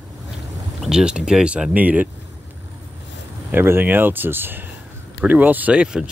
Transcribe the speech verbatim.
just in case I need it. Everything else is pretty well safe.